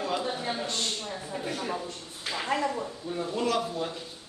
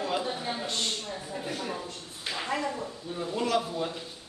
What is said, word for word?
Hai la vot. Un la vot.